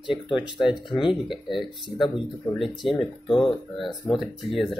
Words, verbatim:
Те, кто читает книги, всегда будет управлять теми, кто смотрит телевизор.